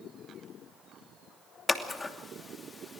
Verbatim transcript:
(no speech)